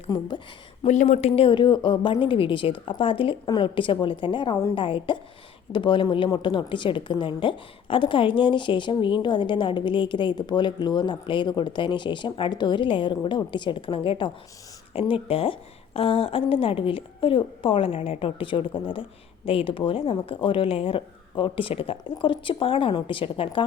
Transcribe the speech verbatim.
മുമ്പ് മുല്ലമൊട്ടിൻ്റെ ഒരു ബണ്ണിൻ്റെ വീഡിയോ ചെയ്തു. അപ്പോൾ അതിൽ നമ്മൾ ഒട്ടിച്ച പോലെ തന്നെ റൗണ്ടായിട്ട് ഇതുപോലെ മുല്ലമൊട്ടൊന്ന് ഒട്ടിച്ചെടുക്കുന്നുണ്ട്. അത് കഴിഞ്ഞതിന് ശേഷം വീണ്ടും അതിൻ്റെ നടുവിലേക്ക് ഇത് ഇതുപോലെ ഗ്ലൂ ഒന്ന് അപ്ലൈ ചെയ്ത് കൊടുത്തതിന് ശേഷം അടുത്ത ഒരു ലെയറും കൂടെ ഒട്ടിച്ചെടുക്കണം കേട്ടോ. എന്നിട്ട് അതിൻ്റെ നടുവിൽ ഒരു പോളനാണ് കേട്ടോ ഒട്ടിച്ചു കൊടുക്കുന്നത്. ഇതുപോലെ നമുക്ക് ഓരോ ലെയർ ഒട്ടിച്ചെടുക്കാം. ഇത് കുറച്ച് പാടാണ് ഒട്ടിച്ചെടുക്കാൻ.